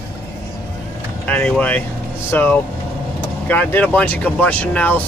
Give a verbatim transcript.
Anyway, so got did a bunch of combustion now.